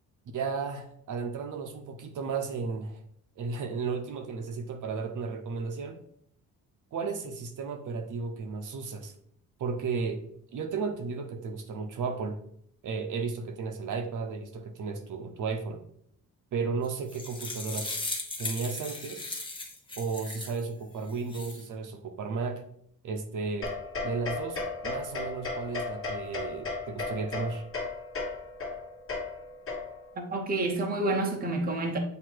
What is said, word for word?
Ya adentrándonos un poquito más en, en, en lo último que necesito para darte una recomendación, ¿cuál es el sistema operativo que más usas? Porque yo tengo entendido que te gusta mucho Apple. Eh, he visto que tienes el iPad, he visto que tienes tu, tu iPhone, pero no sé qué computadora tenías antes o si sabes ocupar Windows, si sabes ocupar Mac. Este, de las dos, más o menos, ¿cuál es la que te gustaría tener? Ok, está muy bueno eso que me comentas.